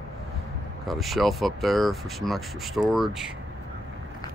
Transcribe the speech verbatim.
Got a shelf up there for some extra storage.